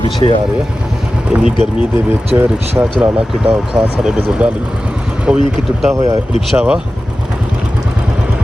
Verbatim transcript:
ਪਿੱਛੇ ਆ ਰਹੇ ਆ। ਇੰਨੀ ਗਰਮੀ ਦੇ ਵਿੱਚ ਰਿਕਸ਼ਾ ਚਲਾਉਣਾ ਕਿੱਡਾ ਔਖਾ ਸਾਡੇ ਬਜ਼ੁਰਗਾਂ ਲਈ। ਉਹ ਵੀ ਇੱਕ ਟੁੱਟਾ ਹੋਇਆ ਰਿਕਸ਼ਾ ਵਾ।